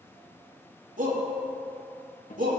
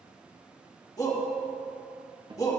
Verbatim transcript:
(no speech)